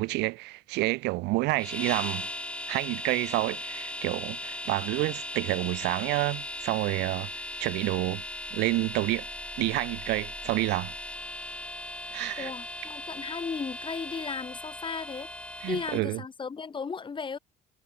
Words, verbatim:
chị ấy. Chị ấy kiểu mỗi ngày chị đi làm hai nghìn cây sau ấy, kiểu bà cứ tỉnh dậy buổi sáng nhá, xong rồi uh, chuẩn bị đồ lên tàu điện đi hai nghìn cây sau đi làm. Ủa, tận hai nghìn cây đi làm sao xa thế? Đi làm ừ. từ sáng sớm đến tối muộn về.